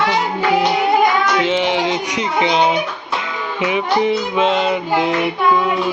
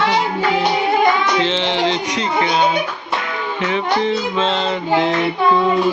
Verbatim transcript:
Ya Jessica, happy birthday to